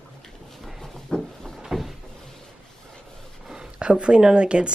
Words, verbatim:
Hopefully none of the kids